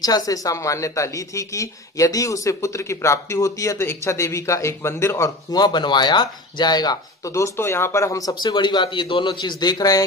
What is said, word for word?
इच्छा से मान्यता ली थी कि यदि उसे पुत्र की प्राप्ति होती है तो इच्छा देवी का एक मंदिर और कुआं बनवाया जाएगा। तो दोस्तों यहाँ पर हम सबसे बड़ी बात ये दोनों चीज देख रहे हैं